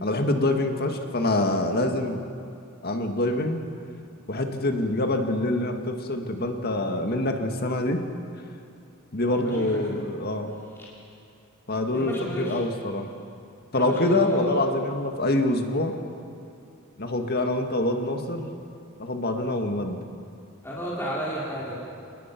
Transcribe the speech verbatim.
انا بحب الدايفنج فشخ، فانا لازم اعمل دايفنج. وحته الجبل بالليل اللي هي بتفصل، تبقى انت منك للسما دي، دي برضو. اه، فدول شاطرين قوي الصراحه. فلو كده والله العظيم احنا في اي اسبوع ناخد كده انا وانت وواد ناصر، ناخد بعضنا ونودي. انا قلت على اي حاجه.